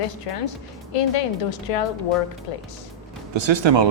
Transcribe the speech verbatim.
pedestrians in the industrial workplace. The system